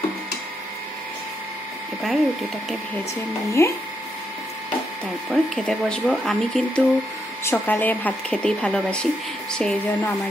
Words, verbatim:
এবার রুটিটাকে ভেজে নিয়ে তারপর খেতে বসবো। আমি কিন্তু সকালে ভাত খেতেই ভালোবাসি, সেই জন্য আমার